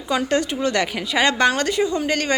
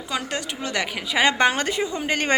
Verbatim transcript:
কন্ট্রাস্টগুলো দেখেন, সারা বাংলাদেশে home delivery